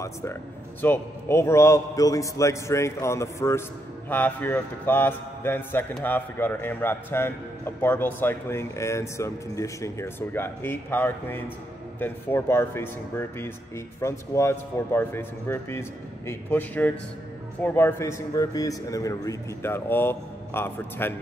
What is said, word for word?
there. So overall, building leg strength on the first half here of the class. Then second half, we got our AMRAP ten, a barbell cycling, and some conditioning here. So we got eight power cleans, then four bar facing burpees, eight front squats, four bar facing burpees, eight push jerks, four bar facing burpees, and then we're gonna repeat that all uh, for ten minutes.